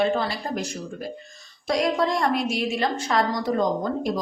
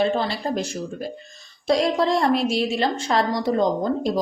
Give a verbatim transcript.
জলটা অনেকটা বেশি উঠবে। তো এরপরে আমি দিয়ে দিলাম স্বাদ মতো লবণ এবং